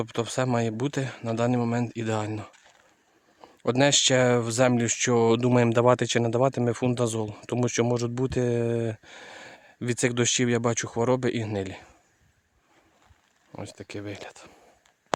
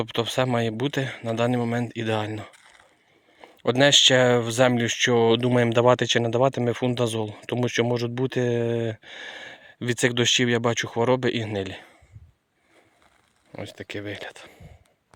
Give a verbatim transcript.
Тобто все має бути на даний момент ідеально. Одне ще в землю, що думаємо давати чи не давати, ми фундазол. Тому що можуть бути від цих дощів, я бачу, хвороби і гнилі. Ось такий вигляд.